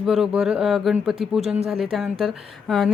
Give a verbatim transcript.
बरोबर गणपती पूजन झाले त्यानंतर